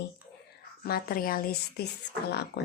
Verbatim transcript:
materialistis kalau aku